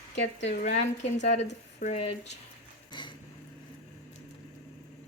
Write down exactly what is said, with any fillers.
get the ramekins out of the fridge.